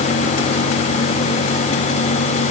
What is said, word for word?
(no speech)